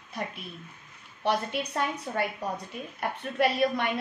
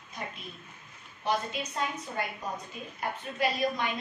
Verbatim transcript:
thirteen. Positive sign, so write positive. Absolute value of minus